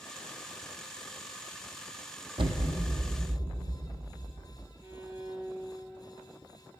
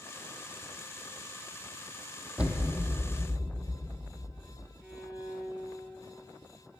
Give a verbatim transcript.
(no speech)